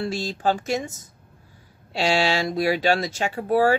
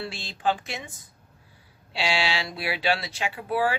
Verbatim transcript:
The pumpkins, and we are done the checkerboard.